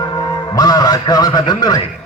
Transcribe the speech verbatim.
मला राजकारणाचा गंध नाही.